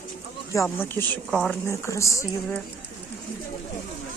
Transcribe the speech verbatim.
Яблоки шикарные, красивые.